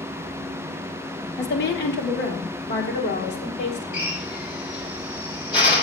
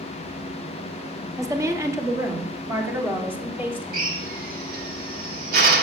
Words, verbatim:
As the man entered the room, Margaret arose and faced him.